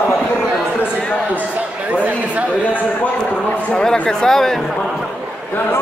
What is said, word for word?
A ver a qué sabe.